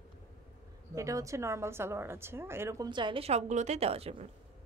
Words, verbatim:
এটা হচ্ছে নরমাল সালোয়ার আছে, এরকম চাইলে সবগুলোতেই দেওয়া যাবে।